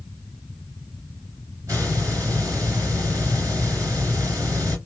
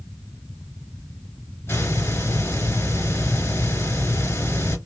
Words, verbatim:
(no speech)